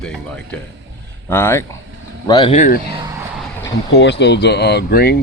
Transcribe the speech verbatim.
thing like that. All right, right here, of course, those are uh, green